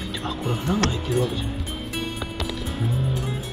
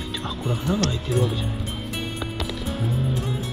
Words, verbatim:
あ、これ穴が開いてるわけじゃないか。